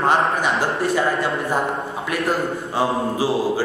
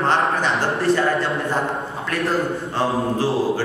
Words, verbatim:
महाराष्ट्र आणि आदत्त शहराच्या मध्ये झाला. आपल्या इथं जो